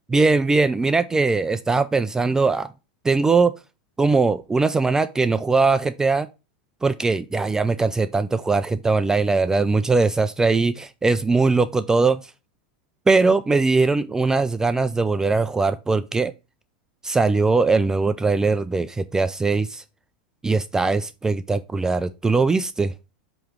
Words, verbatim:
Bien, bien. Mira que estaba pensando, ah, tengo como una semana que no jugaba G T A porque ya, ya me cansé de tanto jugar G T A Online, la verdad, mucho desastre ahí, es muy loco todo, pero me dieron unas ganas de volver a jugar porque salió el nuevo tráiler de G T A seis y está espectacular. ¿Tú lo viste?